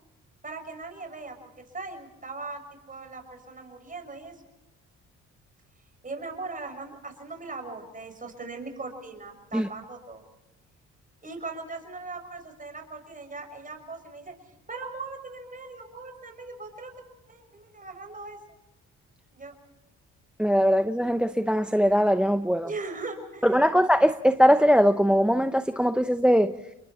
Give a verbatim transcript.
para que nadie vea, porque ¿sabes? Estaba tipo la persona muriendo y eso. Y mi amor agarrando, haciendo mi labor de sostener mi cortina, tapando todo. Y cuando estoy haciendo la labor de sostener la cortina, ella, ella cosa y me dice, pero muévete en el medio, muévete en el medio, ¿por qué no te estás agarrando eso? Yo... Mira, de verdad que esa gente así tan acelerada, yo no puedo. Porque una cosa es estar acelerado, como un momento así como tú dices de...